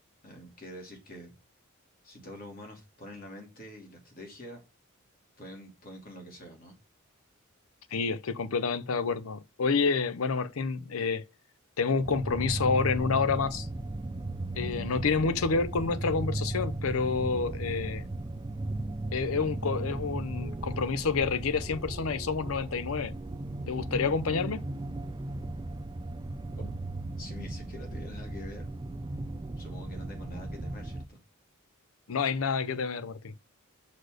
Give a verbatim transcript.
Eh, quiere decir que si todos los humanos ponen la mente y la estrategia, pueden, pueden con lo que sea, ¿no? Sí, estoy completamente de acuerdo. Oye, bueno, Martín, eh, tengo un compromiso ahora en una hora más. Eh, no tiene mucho que ver con nuestra conversación, pero eh, es, es un, co- es un compromiso que requiere cien personas y somos noventa y nueve. ¿Te gustaría acompañarme? Bueno, si me dices que no tiene nada que ver, supongo que no tengo nada que temer, ¿cierto? No hay nada que temer, Martín.